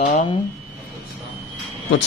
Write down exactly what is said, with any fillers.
สอง